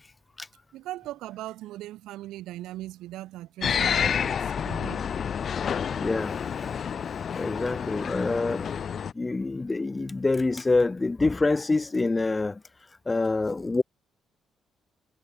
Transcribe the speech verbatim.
You can't talk about modern family dynamics without addressing differences. Yeah, exactly. Uh, you, the- there is uh, the differences in uh, uh,